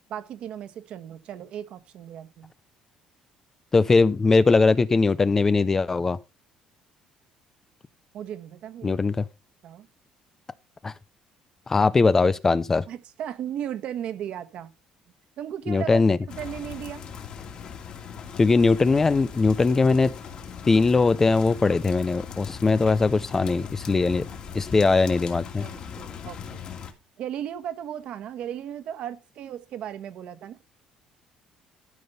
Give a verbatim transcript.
बाकी तीनों में से चुन लो, चलो एक ऑप्शन दिया तुमने। तो फिर मेरे को लग रहा है क्योंकि न्यूटन ने भी नहीं दिया होगा। मुझे नहीं पता भैया। न्यूटन का। बताओ। आप ही बताओ इसका आंसर। अच्छा, न्यूटन ने दिया था। तुमको क्यों लगा न्यूटन कि ने, न्यूटन ने नहीं दिया? क्योंकि न्यूटन में यार, न्यूटन के मैंने तीन लो होते हैं वो पढ़े थे मैंने, उसमें तो ऐसा कुछ था नहीं, इसलिए इसलिए आया नहीं दिमाग में। गैलीलियो का तो वो था ना, गैलीलियो ने तो अर्थ के उसके बारे में बोला था ना।